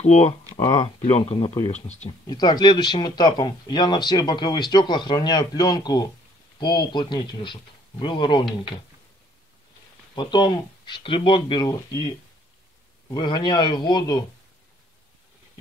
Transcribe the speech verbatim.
стекло, а пленка на поверхности. Итак, следующим этапом я на всех боковых стеклах равняю пленку по уплотнителю, чтобы было ровненько. Потом шкребок беру и выгоняю воду